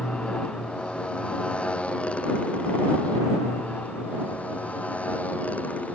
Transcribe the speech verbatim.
(no speech)